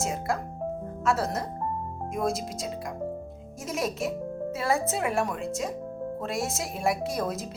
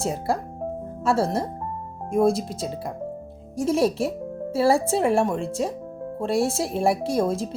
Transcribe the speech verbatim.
ചേർക്കാം. അതൊന്ന് യോജിപ്പിച്ചെടുക്കാം. ഇതിലേക്ക് തിളച്ച വെള്ളം ഒഴിച്ച് കുറേശ്ശെ ഇളക്കി യോജിപ്പിച്ച്